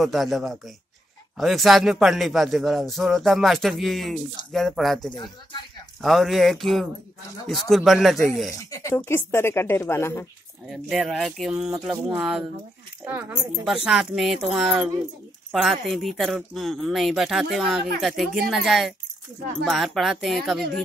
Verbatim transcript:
होता दबा के, और एक साथ में पढ़ नहीं पाते बराबर, शोर होता, मास्टर भी ज्यादा पढ़ाते नहीं। और ये है कि स्कूल बनना चाहिए। तो किस तरह का डर बना है? डर है कि मतलब वहाँ बरसात में तो वहाँ पढ़ाते, भीतर नहीं बैठाते, वहाँ कहते गिर न जाए, बाहर पढ़ाते हैं, कभी भी